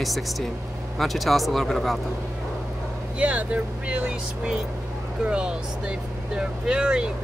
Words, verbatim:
sixteen. Why don't you tell us a little bit about them? Yeah, they're really sweet girls. They've, they're very